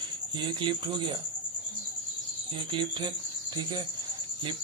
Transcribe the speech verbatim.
ये एक लिफ्ट हो गया, ये एक लिफ्ट है, ठीक है।